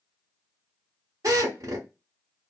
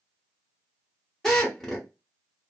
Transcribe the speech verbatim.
(no speech)